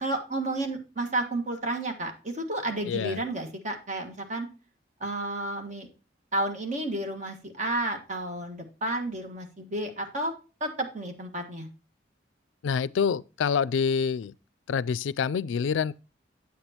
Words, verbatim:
Kalau ngomongin masa kumpul terahnya, Kak, itu tuh ada Iya. giliran nggak sih, Kak? Kayak misalkan, eee, mi tahun ini di rumah si A, tahun depan di rumah si B, atau tetep nih tempatnya? Nah, itu kalau di tradisi kami giliran.